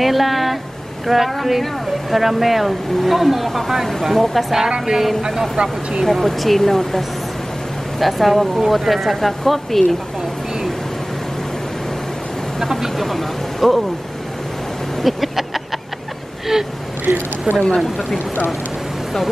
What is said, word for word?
Vanilla, cream, caramel. Ito, mocha ka, di ba? Mocha sa akin. Ano, frappuccino. Frappuccino. Tapos, sa asawa ko, water, saka coffee. Saka coffee. Naka-video ka ba? Oo. Ako naman.